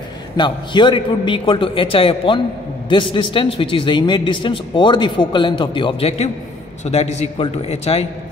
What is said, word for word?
Now here it would be equal to hi upon this distance, which is the image distance, or the focal length of the objective. So that is equal to hi